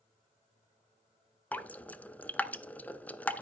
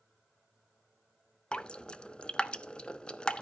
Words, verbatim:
(no speech)